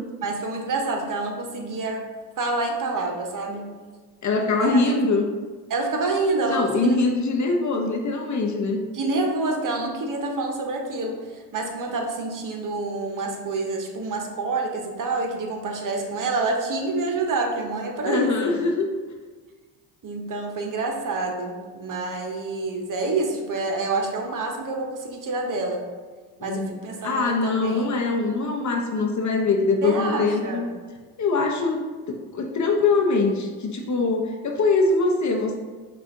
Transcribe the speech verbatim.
Mas foi muito engraçado, porque ela não conseguia falar em palavras, sabe? Ela ficava rindo. Ela ficava rindo, ela não, não conseguia... rindo de nervoso, literalmente, né? De nervoso, porque ela não queria estar falando sobre aquilo. Mas como eu tava sentindo umas coisas, tipo umas cólicas e tal, eu queria compartilhar isso com ela, ela tinha que me ajudar, porque a mãe é pra isso. Então foi engraçado. Mas é isso, tipo, é, eu acho que é o máximo que eu vou conseguir tirar dela. Mas eu fico pensando ah, não, também... não é, não é o máximo, você vai ver que depois do tempo. Eu acho tranquilamente que, tipo, eu conheço você, você